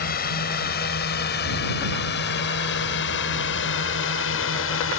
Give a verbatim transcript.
(no speech)